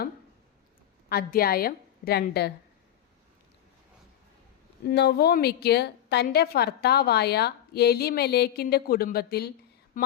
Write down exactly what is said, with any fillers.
അദ്ധ്യായം രണ്ട്. നൊവോമിക്ക് തൻ്റെ ഭർത്താവായ എലിമെലേക്കിൻ്റെ കുടുംബത്തിൽ